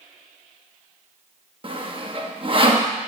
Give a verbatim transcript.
(no speech)